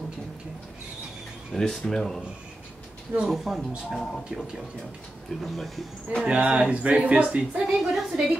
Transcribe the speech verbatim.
Okay, okay. Any smell? No. So far no smell. Okay, okay, okay, okay. You don't like it? Yeah, yeah, he's very so feisty. So then go down to the